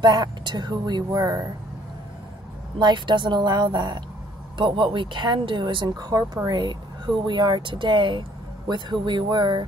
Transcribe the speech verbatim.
back to who we were. Life doesn't allow that. But what we can do is incorporate who we are today with who we were